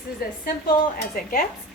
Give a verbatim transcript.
This is as simple as it gets.